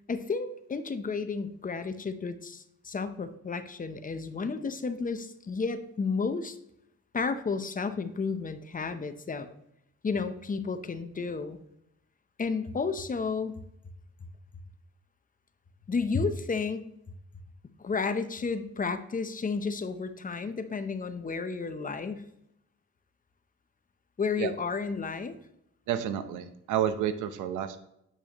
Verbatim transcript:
I think integrating gratitude with self reflection is one of the simplest yet most powerful self improvement habits that you know people can do. And also, do you think gratitude practice changes over time depending on where your life, where you Yep, are in life? definitely. I was waiting for last